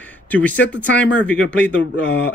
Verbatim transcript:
To reset the timer, if you're going to play the uh,